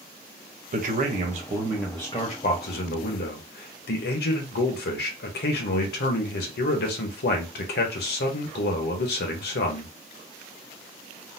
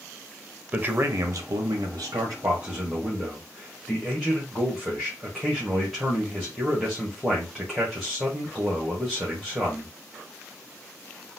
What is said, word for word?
The geraniums blooming in the starch boxes in the window, the aged goldfish occasionally turning his iridescent flank to catch a sudden glow of the setting sun.